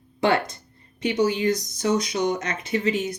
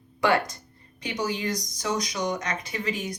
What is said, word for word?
But people use social activities